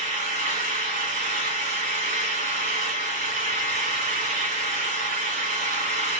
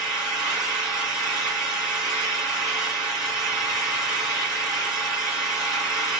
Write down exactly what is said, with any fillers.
(no speech)